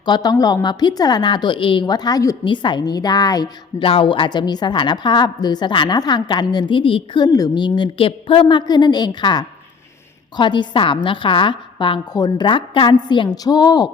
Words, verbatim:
ก็ต้องลองมาพิจารณาตัวเองว่าถ้าหยุดนิสัยนี้ได้เราอาจจะมีสถานภาพหรือสถานะทางการเงินที่ดีขึ้นหรือมีเงินเก็บเพิ่มมากขึ้นนั่นเองค่ะข้อที่สามนะคะบางคนรักการเสี่ยงโชค